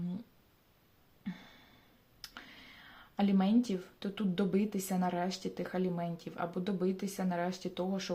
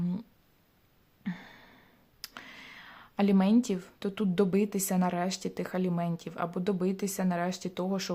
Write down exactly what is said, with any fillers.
аліментів, то тут добитися нарешті тих аліментів, або добитися нарешті того, що